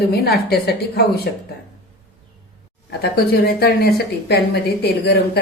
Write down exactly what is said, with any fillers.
तुम्ही नाश्त्यासाठी खाऊ शकता. आता कचोऱ्या तळण्यासाठी पॅनमध्ये तेल गरम